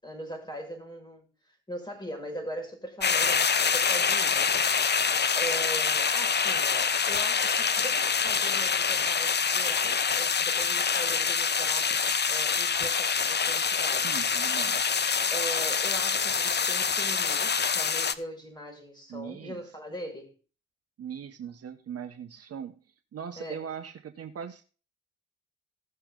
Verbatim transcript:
anos atrás eu não, não, não sabia, mas agora é super famosa, super fazida. É, assim, ó, eu acho que se dá pra fazer uma vida mais geral, depois a gente vai organizar é, os dias da quantidade. É, eu acho que a gente tem que ir, que é o Museu de Imagem e Som. Mi... Já ouviu falar dele? M I S, Museu de Imagem e Som. Nossa, é. eu acho que eu tenho quase